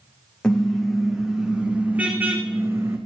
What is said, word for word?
(no speech)